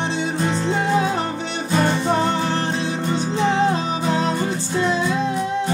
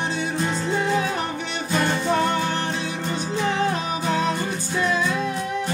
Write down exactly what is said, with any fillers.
It was love. If I thought it was love, I would stay.